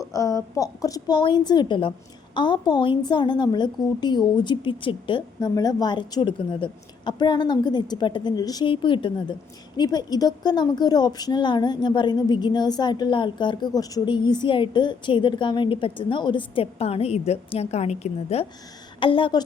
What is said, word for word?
കുറച്ച് പോയിൻറ്റ്സ് കിട്ടുമല്ലോ, ആ പോയിൻറ്റ്സാണ് നമ്മൾ കൂട്ടി യോജിപ്പിച്ചിട്ട് നമ്മൾ വരച്ചു കൊടുക്കുന്നത്. അപ്പോഴാണ് നമുക്ക് നെറ്റിപ്പട്ടത്തിൻ്റെ ഒരു ഷേപ്പ് കിട്ടുന്നത്. ഇനിയിപ്പോൾ ഇതൊക്കെ നമുക്ക് ഒരു ഓപ്ഷണലാണ്. ഞാൻ പറയുന്നു, ബിഗിനേഴ്സായിട്ടുള്ള ആൾക്കാർക്ക് കുറച്ചുകൂടി ഈസി ആയിട്ട് ചെയ്തെടുക്കാൻ വേണ്ടി പറ്റുന്ന ഒരു സ്റ്റെപ്പാണ് ഇത് ഞാൻ കാണിക്കുന്നത്. അല്ല കുറച്ച്